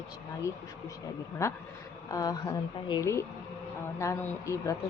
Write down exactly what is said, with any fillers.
ಚೆನ್ನಾಗಿ ಖುಷಿ ಖುಷಿಯಾಗಿರೋಣ ಅಂತ ಹೇಳಿ ನಾನು ಈ ವ್ರತ